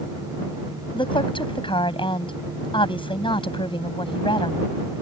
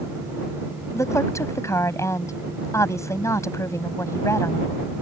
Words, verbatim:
The clerk took the card and, obviously not approving of what he read on it,